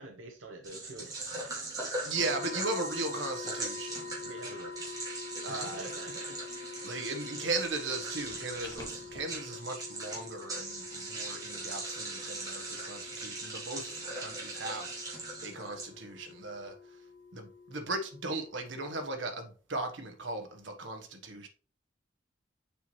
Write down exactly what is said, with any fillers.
kind of based on it, though, too. Yeah, but you have a real constitution. Uh, like, and Canada does, too. Canada's, Canada's is much longer and more in-depth than America's constitution, but both countries have a constitution. The the the Brits don't, like, they don't have, like, a, a document called the Constitution.